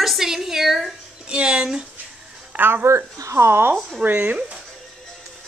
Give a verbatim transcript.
We're sitting here in Albert Hall room.